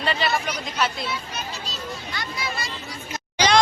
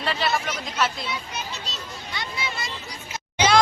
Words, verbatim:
अंदर जाकर आप लोग को दिखाती हूँ।